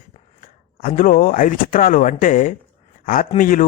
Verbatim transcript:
అందులో ఐదు చిత్రాలు అంటే ఆత్మీయులు,